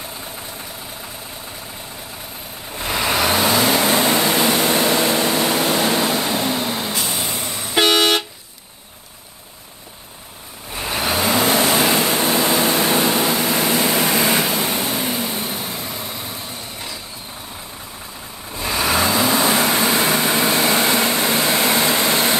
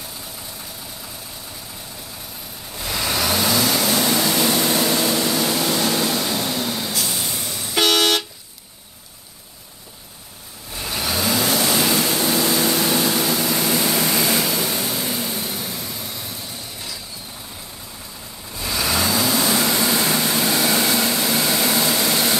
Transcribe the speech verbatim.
(no speech)